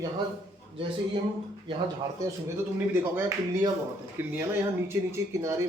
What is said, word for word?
यहाँ जैसे कि हम यहाँ झाड़ते हैं सुबह, तो तुमने भी देखा होगा किल्लियाँ बहुत है, किल्लियाँ ना यहाँ नीचे नीचे किनारे